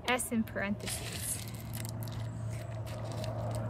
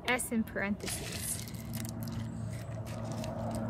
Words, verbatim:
S in parentheses.